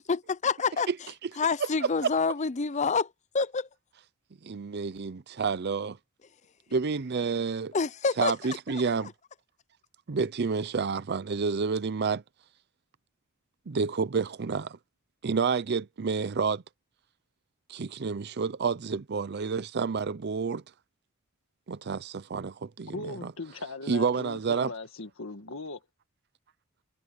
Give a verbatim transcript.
تاثیرگذار بودی با این نگین طلا. ببین اه، تبریک میگم به تیم شهروند. اجازه بدیم من دکو بخونم. اینا اگه مهراد کیک نمیشد آدز بالایی داشتن برای برد. متاسفانه خب دیگه گو مهراد تو کله هیوا به ننوشته نظرم مسیح پور گو.